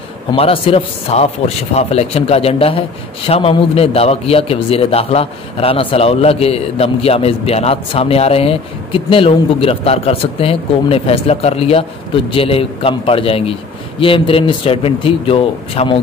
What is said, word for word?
हमारा सिर्फ साफ और शफाफ इलेक्शन का एजेंडा है। शाह महमूद ने दावा किया कि वज़ीर दाखिला राना सलाउल्लाह के धमकी आमेज़ बयानात सामने आ रहे हैं। कितने लोगों को गिरफ्तार कर सकते हैं, कौम ने फैसला कर लिया तो जेलें कम पड़ जाएंगी। ये बेहतरीन स्टेटमेंट थी जो शाह